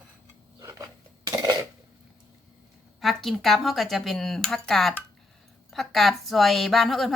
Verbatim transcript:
ผักกินกับเขาก็จะเป็นผักกาดผักกาดซอยบ้านเขาเอิ้น